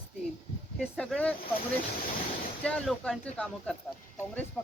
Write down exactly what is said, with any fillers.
असतील हे सगळं काँग्रेसच्या लोकांचे कामं करतात. काँग्रेस